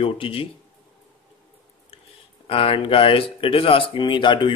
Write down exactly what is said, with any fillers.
O T G. And guys, it is asking me that do you